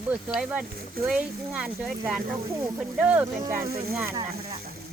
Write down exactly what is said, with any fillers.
บ่สวยว่าสวยงานสวยการเขาคู่เพิ่นเด้อเป็นการเป็นงานนะ